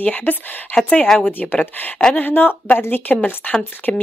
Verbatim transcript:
يحبس حتى يعاود يبرد. انا هنا بعد اللي كملت طحنت الكميه